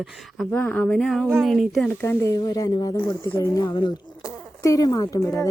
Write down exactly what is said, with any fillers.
അപ്പോൾ അവന് ആ ഒന്ന് എണീറ്റ് നടക്കാൻ ദൈവം ഒരു അനുവാദം കൊടുത്തു കഴിഞ്ഞാൽ അവന് ഒത്തിരി മാറ്റം വരും.